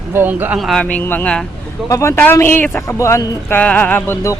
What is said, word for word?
Bongga ang aming mga papunta kami sa kabuan kabundok